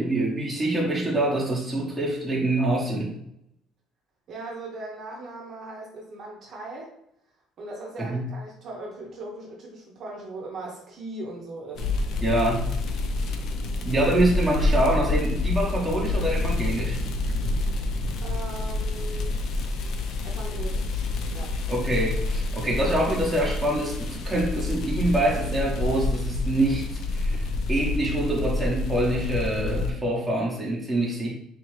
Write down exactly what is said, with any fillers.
Wie, wie sicher bist du da, dass das zutrifft wegen Asien? Ja, also der Nachname heißt ist Mantai und das ist ja eigentlich gar Mhm. nicht to- äh, typisch, typisch für Polnisch, wo immer Ski und so ist. Ja, ja, da müsste man schauen. Also eben, die war katholisch oder evangelisch? Ähm, evangelisch, ja. Okay, okay, das ist auch wieder sehr spannend. Das, könnte, das sind die Hinweise sehr groß, dass es nicht ethnisch hundert Prozent polnische Vorfahren sind, ziemlich sicher.